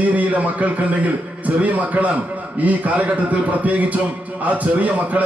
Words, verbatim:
ഏരിയയിലെ മക്കൾക്കുണ്ടെങ്കിൽ ചെറിയ മക്കളാണ് ഈ കാലഘട്ടത്തിൽ പ്രത്യേകിച്ചും ആ ചെറിയ മക്കളെ